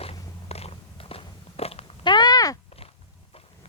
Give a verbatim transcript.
ตา